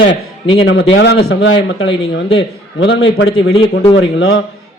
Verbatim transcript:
நீங்கள் நம்ம தேவாங்க சமுதாய மக்களை நீங்கள் வந்து முதன்மைப்படுத்தி வெளியே கொண்டு வரீங்களோ